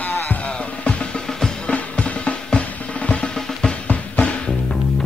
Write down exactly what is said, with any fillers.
(no speech)